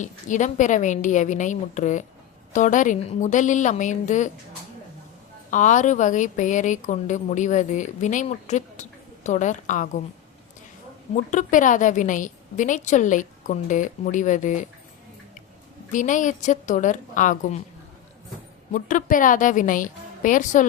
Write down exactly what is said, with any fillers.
இடம்பெற வேண்டிய வினைமுற்று தொடரின் முதலில் அமைந்து ஆறு வகை பெயரை கொண்டு முடிவது வினைமுற்று தொடர் ஆகும். முற்றுப்பெறாத வினை வினைச்சொல்லை கொண்டு முடிவது வினையெச்சத் தொடர் ஆகும். முற்றுப்பெறாத வினை பெயர் சொல்